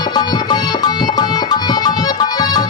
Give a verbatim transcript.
(no speech)